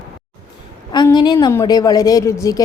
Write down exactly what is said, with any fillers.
അങ്ങനെ നമ്മുടെ വളരെ രുചികരമായ